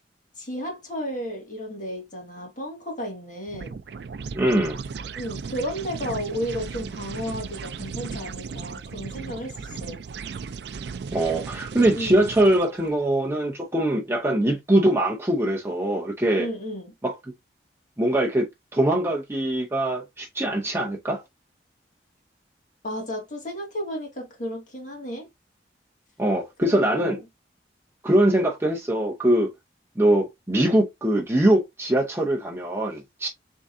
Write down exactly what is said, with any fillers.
지하철 이런 데 있잖아. 벙커가 있는. 음. 응, 그런 데가 오히려 좀 방어하기가 괜찮지 않을까. 그런 생각을 했었어. 어, 근데 지하철 같은 거는 조금 약간 입구도 많고 그래서 응, 이렇게 응. 막 뭔가 이렇게 도망가기가 쉽지 않지 않을까? 맞아. 또 생각해보니까 그렇긴 하네. 어, 그래서 나는 응. 그런 생각도 했어. 그, 너 미국 그 뉴욕 지하철을 가면